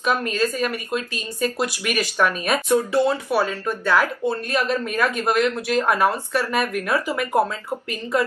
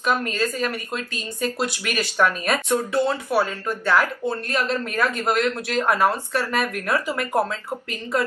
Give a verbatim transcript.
का मेरे से या मेरी कोई टीम से कुछ भी रिश्ता नहीं है, so don't fall into that. Only अगर मेरा गिव अवे मुझे अनाउंस करना है विनर तो मैं कमेंट को पिन कर